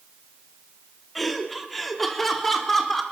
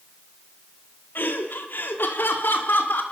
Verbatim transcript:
(no speech)